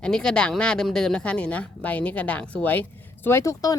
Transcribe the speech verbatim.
อันนี้กระด่างหน้าเดิมๆนะคะนี่นะใบนี้กระด่างสวยสวยทุกต้น